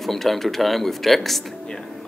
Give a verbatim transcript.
From time to time with text. Yeah.